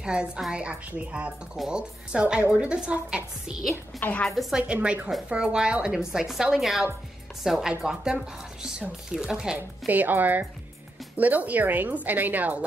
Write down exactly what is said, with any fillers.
because I actually have a cold. So I ordered this off Etsy. I had this like in my cart for a while and it was like selling out. So I got them. Oh, they're so cute. Okay, they are little earrings, and I know